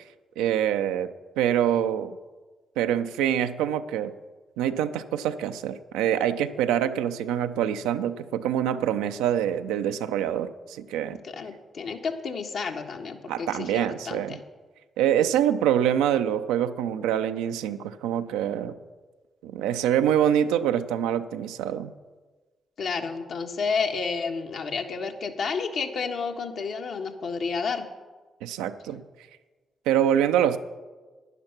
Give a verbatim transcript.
Eh, pero, pero en fin, es como que no hay tantas cosas que hacer. Eh, hay que esperar a que lo sigan actualizando, que fue como una promesa de- del desarrollador. Así que, Claro, tienen que optimizarlo también ah, porque exigen también, sí. bastante. Eh, ese es el problema de los juegos con Unreal Engine cinco. Es como que eh, se ve muy bonito, pero está mal optimizado. Claro, entonces eh, habría que ver qué tal y qué, qué nuevo contenido no- nos podría dar. Exacto. Pero volviendo a los